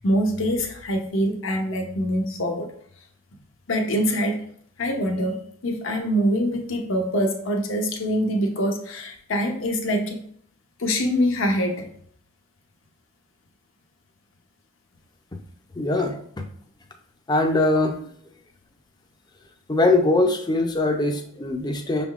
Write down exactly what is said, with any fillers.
Most days I feel I'm like moving forward, but inside I wonder if I'm moving with the purpose or just doing the because time is like pushing me ahead. Yeah, and uh, when goals feels uh, dis- distant,